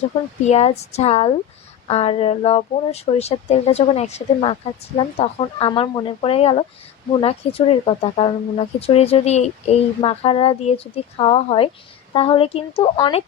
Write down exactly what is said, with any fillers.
যখন পেঁয়াজ, ঝাল আর লবণ আর সরিষার তেলটা যখন একসাথে মাখাচ্ছিলাম তখন আমার মনে পড়ে গেল ভুনা খিচুড়ির কথা। কারণ ভুনা খিচুড়ি যদি এই মাখাটা দিয়ে যদি খাওয়া হয় তাহলে কিন্তু অনেক